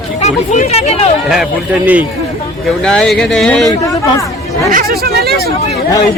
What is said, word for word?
হ্যাঁ ফুলটা নেই কেউ নাই এখানে। হ্যাঁ